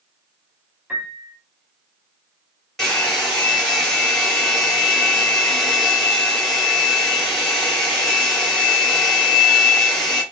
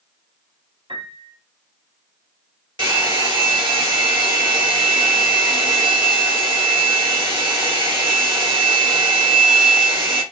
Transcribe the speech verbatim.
(no speech)